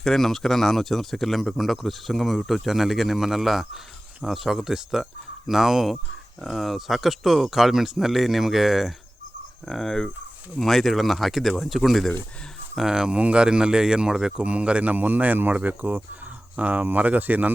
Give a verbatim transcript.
ನಮಸ್ಕಾರ. ನಾನು ಚಂದ್ರಶೇಖರ್ ಲೆಂಬೆಕೊಂಡ ಕೃಷಿ ಸಂಗಮ ಯೂಟ್ಯೂಬ್ ಚಾನಲ್ಗೆ ನಿಮ್ಮನ್ನೆಲ್ಲ ಸ್ವಾಗತಿಸ್ತಾ, ನಾವು ಸಾಕಷ್ಟು ಕಾಳುಮೆಣಸಿನಲ್ಲಿ ನಿಮಗೆ ಮಾಹಿತಿಗಳನ್ನು ಹಾಕಿದ್ದೇವೆ, ಹಂಚಿಕೊಂಡಿದ್ದೇವೆ. ಮುಂಗಾರಿನಲ್ಲಿ ಏನು ಮಾಡಬೇಕು, ಮುಂಗಾರಿನ ಮುನ್ನ ಏನು ಮಾಡಬೇಕು, ಮರಗಸಿ ನಂತರ